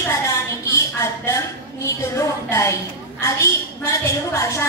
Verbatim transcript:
పదానికి అర్థం నీతులు ఉంటాయి. అది మన తెలుగు భాష